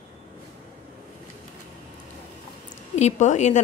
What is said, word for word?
இப்போ இந்த